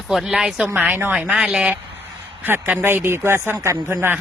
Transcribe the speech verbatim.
ฝนลายสมหมายหน่อยมาแล้วหักกันไว้ดีกว่าสั่งกันเพิ่นว่า